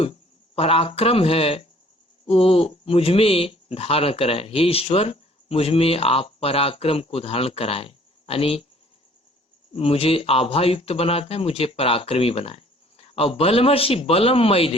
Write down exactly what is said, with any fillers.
पराक्रम है वो मुझ में धारण कराए। हे ईश्वर, मुझ में आप पराक्रम को धारण कराएं, यानी मुझे आभायुक्त बनाता है, मुझे पराक्रमी बनाए। और बलमर्षि बलम मई